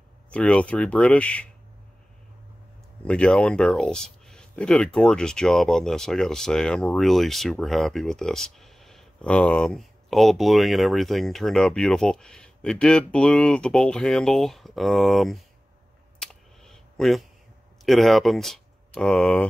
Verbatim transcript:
three oh three British McGowan barrels. They did a gorgeous job on this, I gotta say. I'm really super happy with this. Um, all the bluing and everything turned out beautiful. They did blue the bolt handle. Um, well, it happens. Uh,